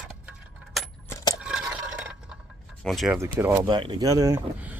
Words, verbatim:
Once you have the kit all back together,